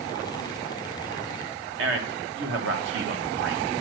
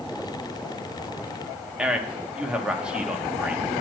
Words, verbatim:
Eric, you have Rakheed on the brain.